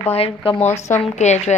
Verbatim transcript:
बाहर का मौसम के जो है